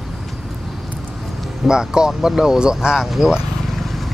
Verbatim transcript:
Bà con bắt đầu dọn hàng các bạn.